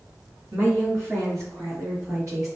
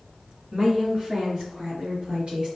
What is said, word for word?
My young friends, quietly replied Jason.